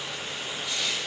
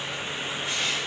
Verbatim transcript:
(no speech)